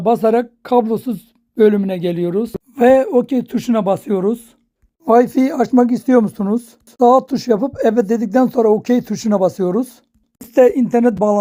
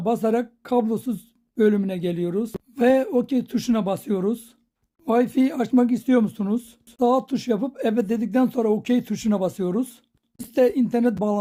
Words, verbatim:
basarak kablosuz bölümüne geliyoruz. Ve OK tuşuna basıyoruz. Wi-Fi açmak istiyor musunuz? Sağ tuş yapıp evet dedikten sonra OK tuşuna basıyoruz. İşte internet bağlantı